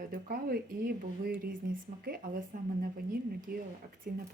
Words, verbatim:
до кави і були різні смаки, але саме на ванільну діяла акційна